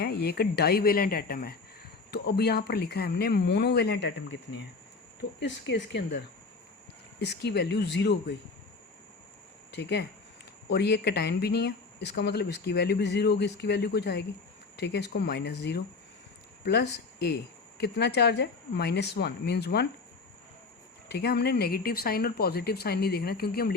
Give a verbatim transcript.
ये एक divalent atom है। तो अब यहाँ पर लिखा है हमने मोनोवेलेंट एटम कितने हैं, तो इस केस के अंदर इसकी वैल्यू ज़ीरो हो गई, ठीक है। और ये कैटायन भी नहीं है, इसका मतलब इसकी वैल्यू भी ज़ीरो होगी, इसकी वैल्यू कुछ आएगी, ठीक है। इसको माइनस ज़ीरो प्लस ए, कितना चार्ज है, माइनस वन मीन्स वन, ठीक है। हमने नेगेटिव साइन और पॉजिटिव साइन नहीं देखना क्योंकि हम